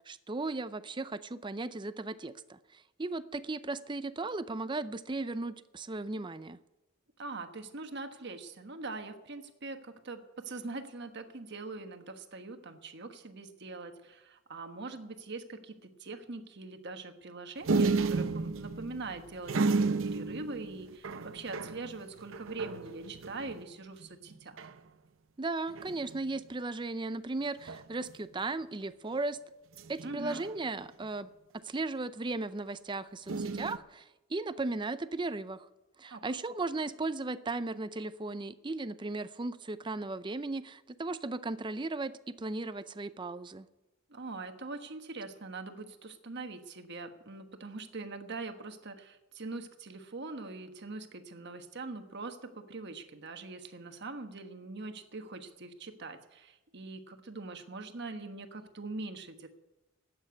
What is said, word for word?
что я вообще хочу понять из этого текста. И вот такие простые ритуалы помогают быстрее вернуть свое внимание. А, то есть нужно отвлечься. Ну да, я, в принципе, как-то подсознательно так и делаю. Иногда встаю, там, чаек себе сделать. А может быть, есть какие-то техники или даже приложения, которые пом- напоминают делать перерывы и вообще отслеживают, сколько времени я читаю или сижу в соцсетях. Да, конечно, есть приложения, например, Rescue Time или Forest. Эти Мгм. приложения э, отслеживают время в новостях и соцсетях и напоминают о перерывах. А Ага. еще можно использовать таймер на телефоне или, например, функцию экранного времени для того, чтобы контролировать и планировать свои паузы. А, это очень интересно, надо будет установить себе, ну, потому что иногда я просто тянусь к телефону и тянусь к этим новостям, ну, просто по привычке, даже если на самом деле не очень-то и хочется их читать. И как ты думаешь, можно ли мне как-то уменьшить это?